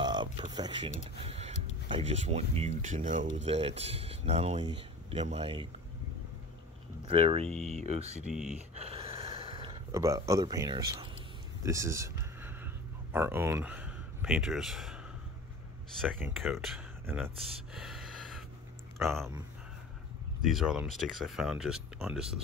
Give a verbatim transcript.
uh, perfection. I just want you to know that not only am I very O C D about other painters, this is our own painter's second coat, and that's um, these are all the mistakes I found just on just